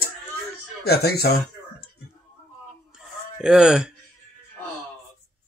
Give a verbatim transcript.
Yeah, I think so. Yeah.